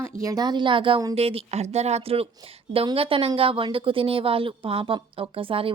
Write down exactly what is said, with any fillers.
ఎడారిలాగా ఉండేది. అర్ధరాత్రులు దొంగతనంగా వండుకు తినేవాళ్ళు. పాపం ఒక్కసారి